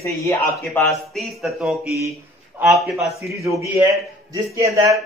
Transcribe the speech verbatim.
से ये आपके पास तीस तत्वों की आपके पास सीरीज होगी है, जिसके अंदर